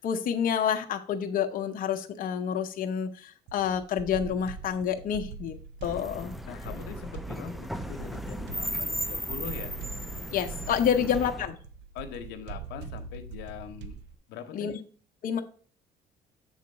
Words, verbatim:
pusingnya lah aku juga un harus, eee, ngurusin, eee, kerjaan rumah tangga nih, gitu. Nah, kamu tadi sempet bilang dari jam delapan tiga puluh ya? Yes, kalo dari jam delapan. Oh, dari jam delapan sampai jam berapa Lim tadi? lima.